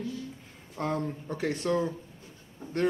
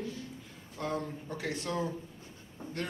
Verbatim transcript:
Um, okay, so there